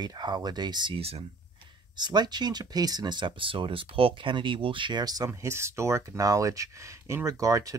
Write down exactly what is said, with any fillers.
great holiday season. Slight change of pace in this episode as Paul Kennedy will share some historic knowledge in regard to